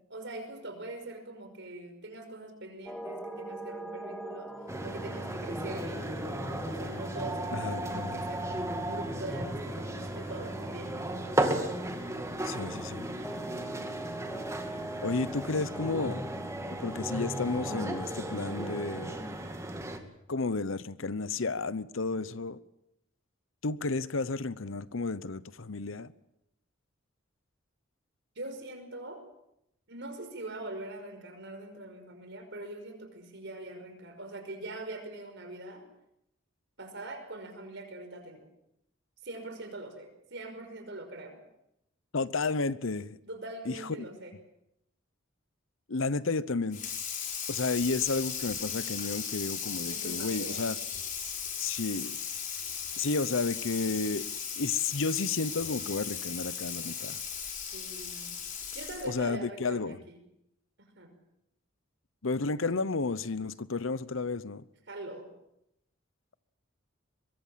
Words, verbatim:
O sea, y justo puede ser como que tengas cosas pendientes, que tengas que romper vínculos o que tengas que crecer y no, o sea, no todo siempre va a tener que ser como Sí, sí, sí. Oye, ¿tú crees como, porque si ya estamos en este plan de, como de la reencarnación y todo eso, ¿tú crees que vas a reencarnar como dentro de tu familia? Yo siento, no sé si voy a volver a reencarnar dentro de mi familia, pero yo siento que sí ya había reencarnado, o sea, que ya había tenido una vida pasada con la familia que ahorita tengo. Cien por ciento lo sé, cien por ciento lo creo, Totalmente. totalmente Híjole, lo sé. la neta yo también. O sea, y es algo que me pasa cañón que digo como de ¿Y tu que, güey, o familia? sea, sí, sí, o sea, de que y s- yo sí siento como que voy a reencarnar acá, la neta. Sí. Yo O también sea, todavía de que reencarné algo. aquí. Ajá. Pues reencarnamos y nos cotorreamos otra vez, ¿no? Jalo.